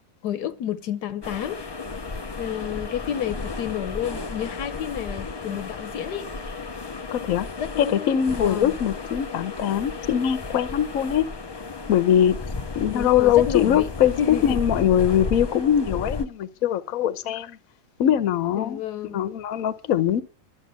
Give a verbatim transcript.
Hồi ức một chín tám tám. Ờ, cái phim này cực kỳ nổi luôn. Như hai phim này là cùng một đạo diễn ý. Có thể á? Rất Thế cái phim Hồi ờ, ức một chín tám tám chị nghe quen lắm luôn ấy. Bởi vì lâu lâu rất chị lướt nổi. Facebook nên mọi người review cũng nhiều ấy nhưng mà chưa có cơ hội xem. Không biết là nó Vâng. nó nó nó kiểu như